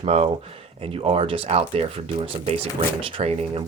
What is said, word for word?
and you are just out there for doing some basic range training and